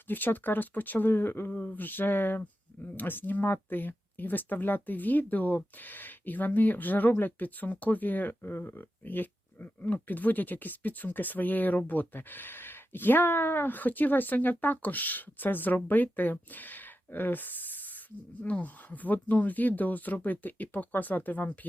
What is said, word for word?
дівчатка розпочали вже знімати і виставляти відео, і вони вже роблять підсумкові, ну, підводять якісь підсумки своєї роботи. Я хотіла сьогодні також це зробити, ну, в одному відео зробити і показати вам